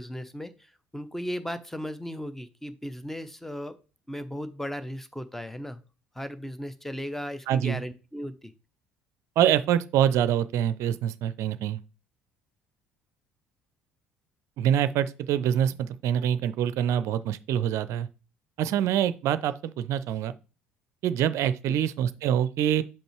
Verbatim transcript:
Business में, उनको ये बात समझनी होगी कि बिज़नेस अ, में बहुत बड़ा रिस्क होता है, है ना? हर बिज़नेस चलेगा हाँ इसकी जी, गारंटी नहीं होती। और एफर्ट्स बहुत ज़्यादा होते हैं बिज़नेस में कहीं न कहीं। बिना एफर्ट्स के तो बिज़नेस मतलब कहीं न कहीं कंट्रोल करना बहुत मुश्किल हो जाता है। अच्छा, मैं एक बात आपसे पूछना चाहूँगा कि जब एक्चुअली सोचते हो कि